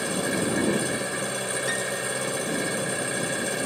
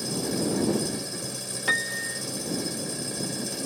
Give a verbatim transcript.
(no speech)